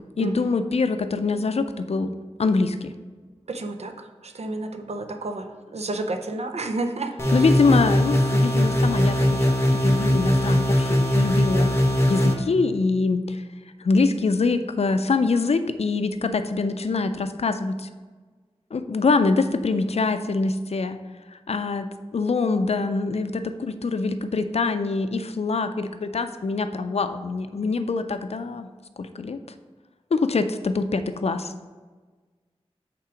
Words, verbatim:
И думаю, первый, который меня зажег, это был английский. Почему так? Что именно там было такого зажигательного? Ну, видимо, видимо, сама я иностранных языки, и английский язык, э, сам язык, и ведь когда тебе начинают рассказывать, м, главное, достопримечательности, а, Лондон, и вот эта культура Великобритании, и флаг великобританский, меня прям вау. Мне, мне было тогда сколько лет? Ну, получается, это был пятый класс.